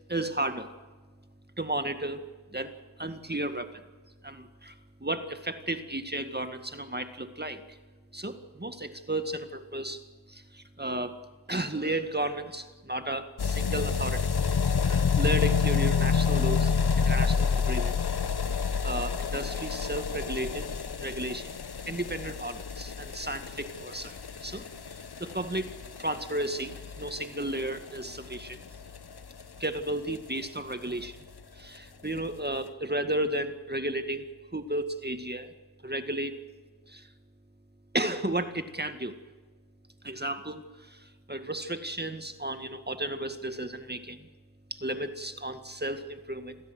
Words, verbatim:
is harder to monitor than unclear weapons and what effective A G I governance you know, might look like. So most experts in a purpose uh, layered governance, not a single authority. Layered including national laws, international agreement, uh, industry self-regulated regulation, independent audits, and scientific oversight. So the public transparency, no single layer is sufficient. Capability based on regulation, you know, uh, rather than regulating who builds A G I, regulate what it can do. Example, uh, restrictions on you know autonomous decision making, limits on self improvement,